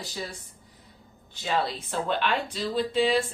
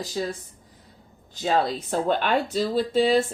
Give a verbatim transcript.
delicious jelly. So what I do with this